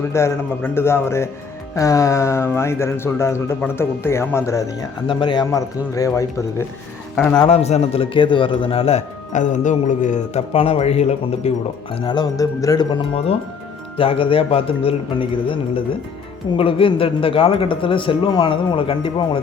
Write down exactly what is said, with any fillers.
சொல்லிட்டாரு நம்ம ஃப்ரெண்டு தான் அவர் வாங்கி தரேன்னு சொல்கிறாருன்னு சொல்லிட்டு பணத்தை கொடுத்து ஏமாந்துடாதீங்க. அந்த மாதிரி ஏமாறத்துல நிறைய வாய்ப்பு இருக்குது. ஆனால் நாலாம் ஸ்தானத்தில் கேது வர்றதுனால அது வந்து உங்களுக்கு தப்பான வழிகளை கொண்டு போய் விடும். அதனால் வந்து முதலீடு பண்ணும்போதும் ஜாக்கிரதையாக பார்த்து முதலீடு பண்ணிக்கிறது நல்லது. உங்களுக்கு இந்த இந்த காலகட்டத்தில் செல்வமானது உங்களை கண்டிப்பாக உங்களை